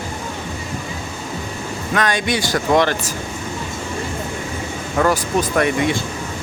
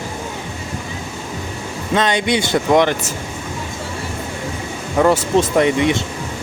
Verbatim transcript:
Найбільше твориться. Розпуста і двіж.